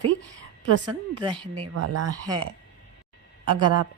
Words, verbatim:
प्रसन्न रहने वाला है। अगर आप